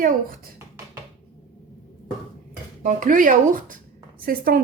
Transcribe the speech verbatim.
yaourt. Donc le yaourt, c'est standard.